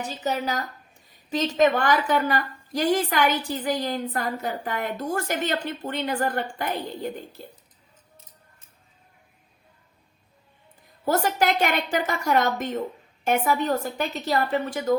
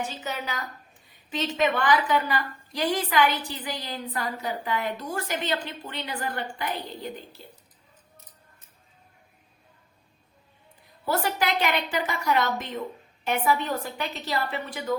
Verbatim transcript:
करना, पीठ पे वार करना, यही सारी चीजें ये इंसान करता है। दूर से भी अपनी पूरी नजर रखता है ये ये देखिए। हो सकता है कैरेक्टर का खराब भी हो, ऐसा भी हो सकता है, क्योंकि यहाँ पे मुझे दो